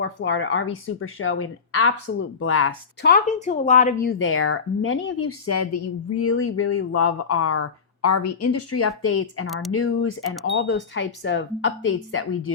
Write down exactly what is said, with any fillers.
Florida R V Super Show. We had an absolute blast. Talking to a lot of you there, many of you said that you really, really love our R V industry updates and our news and all those types of updates that we do.